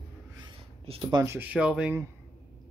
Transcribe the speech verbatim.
Just a bunch of shelving.